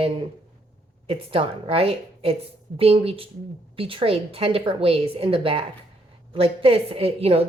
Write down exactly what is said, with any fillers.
and it's done, right? It's being be betrayed ten different ways in the back. Like this, it, you know,